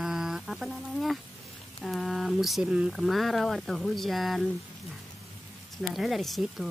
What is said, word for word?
uh, apa namanya uh, musim kemarau atau hujan. Nah, sebenarnya dari situ.